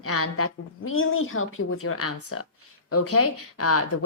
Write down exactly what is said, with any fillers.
and that will really help you with your answer. Okay, uh, the